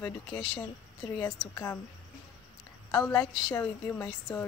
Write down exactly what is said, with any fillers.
education three years to come. I would like to share with you my story.